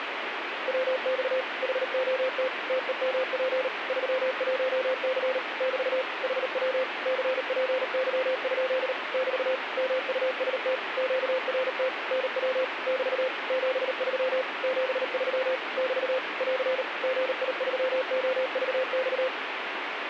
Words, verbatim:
(no speech)